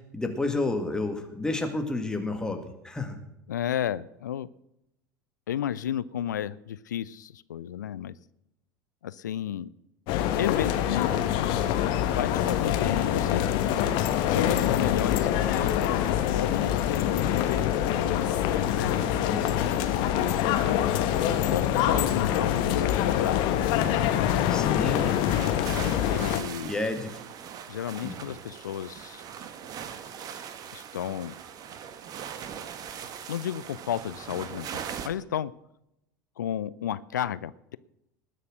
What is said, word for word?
e depois eu eu deixa para outro dia o meu hobby. É, eu eu imagino como é difícil essas coisas, né, mas, assim, rever vai E é di Geralmente quando as pessoas estão não digo com falta de saúde mental, mas estão com uma carga